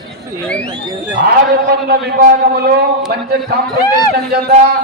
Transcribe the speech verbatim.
ఆరు పనుల విభాగములో మంచి కాంపిటీషన్ చేత